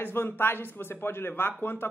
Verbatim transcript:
as vantagens que você pode levar quanto a